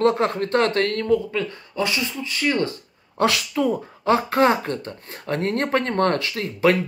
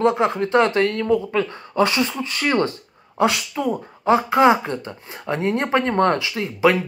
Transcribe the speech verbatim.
в облаках витают, они не могут понять, а что случилось? А что? А как это? Они не понимают, что их бандиты.